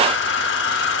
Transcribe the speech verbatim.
(no speech)